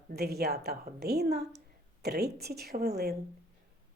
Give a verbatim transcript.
дев'ята година тридцять хвилин.